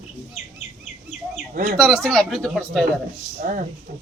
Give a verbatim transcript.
ರಸ್ತೆಗಳ ಅಭಿವೃದ್ಧಿ ಪಡಿಸ್ತಾ ಇದ್ದಾರೆ.